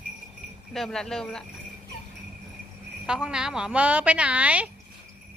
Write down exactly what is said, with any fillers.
เริ่มละเริ่มละเข้าห้องน้ำหรอเมอไปไหน